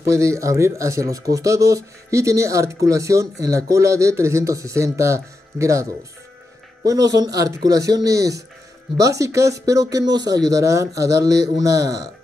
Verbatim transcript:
puede abrir hacia los costados y tiene articulación en la cola de trescientos sesenta grados. Bueno, son articulaciones básicas, pero que nos ayudarán a darle una